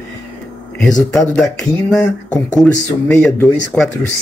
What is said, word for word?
Resultado da quina, concurso seis dois quatro